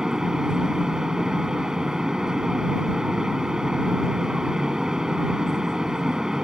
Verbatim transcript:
(no speech)